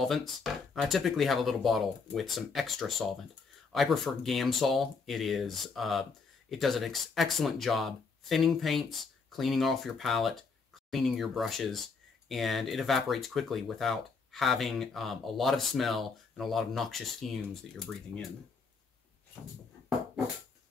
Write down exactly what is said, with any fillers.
solvents. I typically have a little bottle with some extra solvent. I prefer Gamsol. It is uh, it does an ex excellent job thinning paints, cleaning off your palette, cleaning your brushes, and it evaporates quickly without having um, a lot of smell and a lot of noxious fumes that you're breathing in.